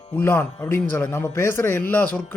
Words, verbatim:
உள்ளான் அப்படின்னு சொல்ல நம்ம பேசுகிற எல்லா சொற்கள்